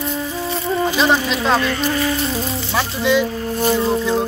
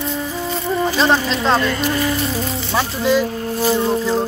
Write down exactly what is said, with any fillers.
Ajaran kita be, mantune kilo kilo